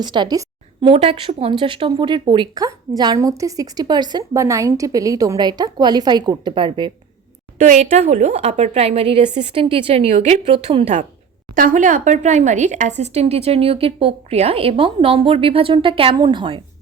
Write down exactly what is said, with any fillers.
Studies মোট একশো পঞ্চাশ নম্বরের পরীক্ষা, যার মধ্যে সিক্সটি পার্সেন্ট বা নাইনটি পেলেই তোমরা এটা কোয়ালিফাই করতে পারবে। তো এটা হলো আপার প্রাইমারির অ্যাসিস্ট্যান্ট টিচার নিয়োগের প্রথম ধাপ। তাহলে আপার প্রাইমারির অ্যাসিস্ট্যান্ট টিচার নিয়োগের প্রক্রিয়া এবং নম্বর বিভাজনটা কেমন হয়?